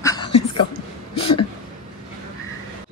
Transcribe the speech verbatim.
Let's go.